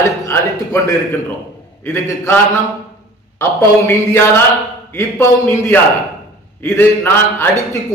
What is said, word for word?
அழித்துக் கொண்டு இருக்கின்றோம். இதுக்கு காரணம் அப்பவும் இந்தியா தான், இப்பவும் இந்தியா தான். இது நான் அடித்து